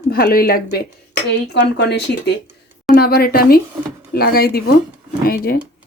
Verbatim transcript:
ভালোই লাগবে এই কনকনে শীতে। এখন আবার এটা আমি লাগাই দিব। এই যে